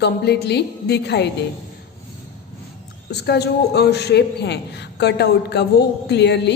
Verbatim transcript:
completely दिखाई दे, उसका जो शेप है कटआउट का वो क्लियरली